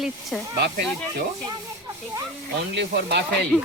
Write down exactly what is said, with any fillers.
છે બાફેલી જ છે ઓનલી ફોર બાફેલી